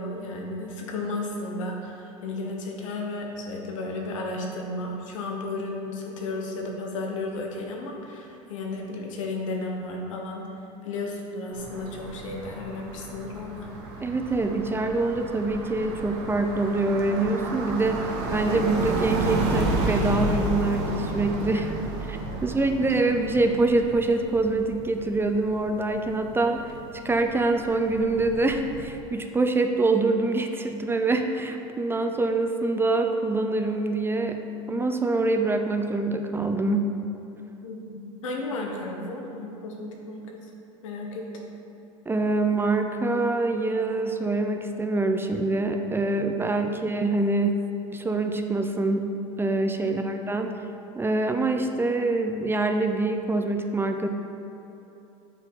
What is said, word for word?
Yani sıkılmazsın da ilgini çeker ve sürekli böyle bir araştırma. Şu an bu ürünü satıyoruz ya da pazarlıyoruz okey ama yani ne bileyim içeriğinde ne var falan. Biliyorsundur aslında çok şey de öğrenmişsindir onunla. Evet evet içeride olunca tabii ki çok farklı oluyor öğreniyorsun. Bir de bence bizdeki en keyifli bedava ürünler sürekli sürekli eve bir şey poşet poşet kozmetik getiriyordum oradayken. Hatta çıkarken son günümde de üç poşet doldurdum getirdim eve. Bundan sonrasında kullanırım diye. Ama sonra orayı bırakmak zorunda kaldım. Hangi marka bu? Kozmetik markası. Merak ettim. Ee, markayı söylemek istemiyorum şimdi. Ee, belki hani bir sorun çıkmasın e, şeylerden. Ee, ama işte yerli bir kozmetik marka